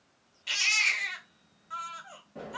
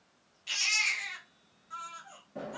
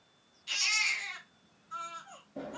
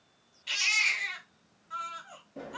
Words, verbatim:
(no speech)